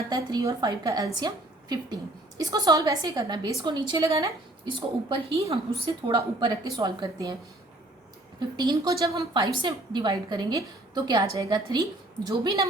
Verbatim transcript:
आता है थ्री और फाइव का एलसीएम फिफ्टीन। इसको सॉल्व ऐसे करना है, बेस को नीचे लगाना है, इसको ऊपर ही हम उससे थोड़ा ऊपर रख के सॉल्व करते हैं। फिफ्टीन को जब हम फाइव से डिवाइड करेंगे तो क्या आ जाएगा थ्री। जो भी नंबर